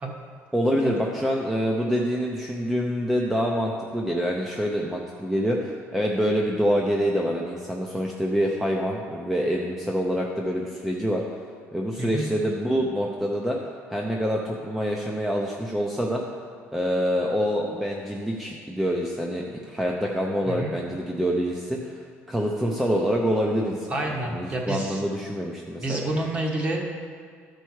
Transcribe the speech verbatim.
Olabilir. Bak şu an e, bu dediğini düşündüğümde daha mantıklı geliyor. Yani şöyle mantıklı geliyor. Evet, böyle bir doğa gereği de var. Yani insan da sonuçta bir hayvan ve evrimsel olarak da böyle bir süreci var. Ve bu Hı hı. süreçte de bu noktada da her ne kadar topluma yaşamaya alışmış olsa da e, o bencillik ideolojisi, hani hayatta kalma Hı olarak hı. bencillik ideolojisi kalıtsımsal olarak olabilir insanda. Aynen. Yani hiç Ya bu anlamda biz düşünmemiştim mesela. biz bununla ilgili